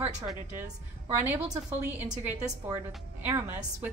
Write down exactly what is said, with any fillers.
part shortages, we're unable to fully integrate this board with Aramus with